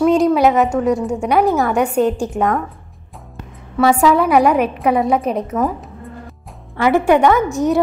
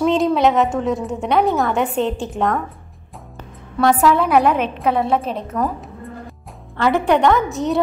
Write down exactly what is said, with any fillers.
காஷ்மீரி மிளகாத்தூள் இருந்ததுன்னா நீங்கள் அதை சேர்த்திக்கலாம். மசாலா நல்லா ரெட் கலரில் கிடைக்கும். அடுத்ததாக ஜீரக